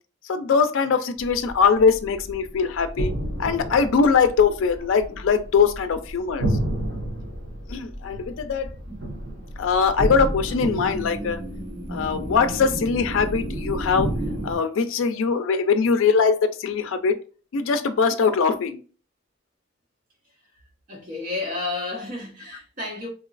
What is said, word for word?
So those kind of situation always makes me feel happy, and I do like those like like those kind of humors. And with that, uh, I got a question in mind, like uh, uh, what's a silly habit you have, uh, which you when you realize that silly habit you just burst out laughing. Okay, uh, thank you